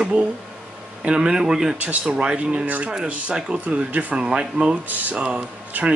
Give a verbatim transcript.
In a minute we're going to test the writing and everything. Let's try to cycle through the different light modes, uh, turning